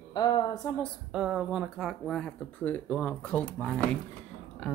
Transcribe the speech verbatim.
Uh, it's almost uh one o'clock when I have to put uh, coat my